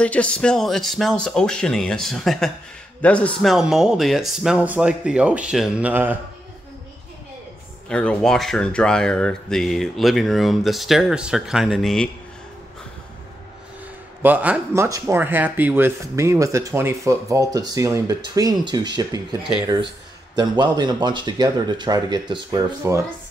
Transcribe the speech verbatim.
It just smell. It smells oceany. It doesn't smell moldy. It smells like the ocean. Uh, there's a washer and dryer. The living room. The stairs are kind of neat. But I'm much more happy with me with a twenty foot vaulted ceiling between two shipping containers than welding a bunch together to try to get the square foot.